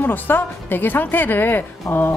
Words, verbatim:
함으로써 내게 상태를 어,